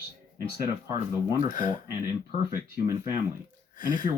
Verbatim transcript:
instead of part of the wonderful and imperfect human family. And if you're